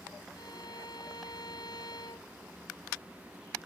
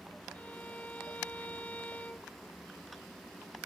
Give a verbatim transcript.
(no speech)